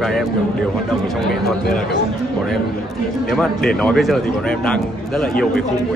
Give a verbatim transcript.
Và em kiểu đều hoạt động trong nghệ thuật nên là kiểu bọn em nếu mà để nói bây giờ thì bọn em đang rất là yêu cái khung của